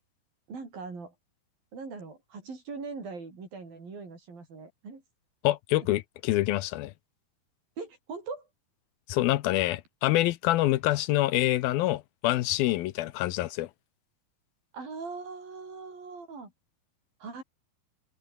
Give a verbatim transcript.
なんかあの、なんだろう、はちじゅうねんだいみたいな匂いがしますね。あ、よく気づきましたね。え、本当？そう、なんかね、アメリカの昔の映画のワンシーンみたいな感じなんですよ。ああー、はい。